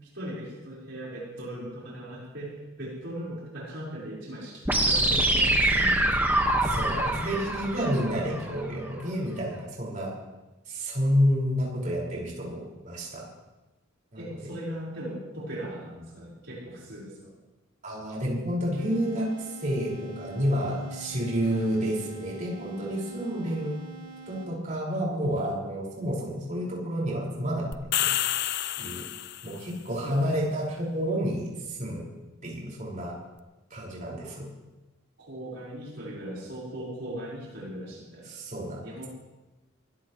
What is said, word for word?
ひとりでひとつ部屋ベッドルームとかではなくて、ベッドルームってカーテンでいちまいしかそうで、みんなでこうよねみたいな、そんなそんなことやってる人もいました。え、それがでもポピュラーなんですかね。結構普通ですか。ああ、でも本当留学生とかには主流ですね。で、本当に住んでる人とかはもうあのそもそもそういうところには住まないっていう、もう結構離れたところに住むっていうそんな感じなんです。郊外に一人暮らし、相当郊外に一人暮らしみたいな。そうなんです。